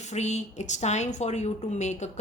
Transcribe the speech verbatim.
free. It's time for you to make a